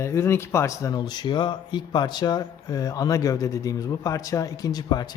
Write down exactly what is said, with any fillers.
Ürün iki parçadan oluşuyor. İlk parça ana gövde dediğimiz bu parça. İkinci parça